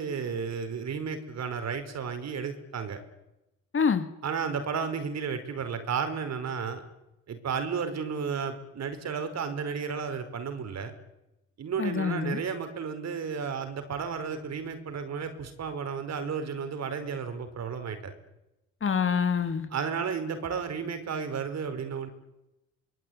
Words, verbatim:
ரீமேக்குக்கான rights வாங்கி எடுத்தாங்க. ஆ. ஆனா, அந்த படம் வந்து ஹிந்தியில வெற்றி பெறல. காரணம் என்னன்னா, இப்ப அல்லு அர்ஜுன் நடிச்ச அளவுக்கு அந்த நடிகரால அத பண்ண முடியல. இன்னொன்னு அதான், என்னன்னா, அதான். நெறைய மக்கள் வந்து அந்த படம் வர்றதுக்கு ரீமேக் பண்றதுக்கு முன்னாடியே புஷ்பா படம் வந்து அல்லு அர்ஜுன் வந்து வட இந்தியால ரொம்ப பிரபலம் ஆயிட்டாரு. ஆ. அதனால இந்த படம் ரீமேக் ஆகி வருது அப்டின்ன உடனே